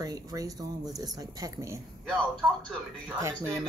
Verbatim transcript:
raised on was it's like Pac-Man. Yo, talk to me. Do you understand?